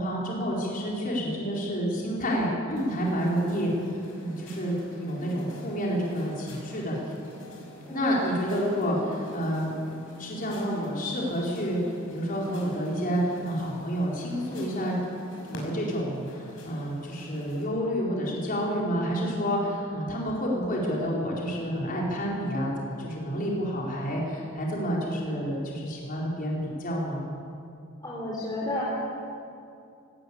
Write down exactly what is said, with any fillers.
好之后，其实确实这个是心态还蛮容易，嗯，就是有那种负面的这个情绪的。那你觉得如果呃是这样的话，我适合去，比如说和我的一些呃好朋友倾诉一下我的这种呃就是忧虑或者是焦虑吗？还是说呃他们会不会觉得我就是很爱攀比啊？怎么就是能力不好还还这么就是就是喜欢和别人比较呢？哦，我觉得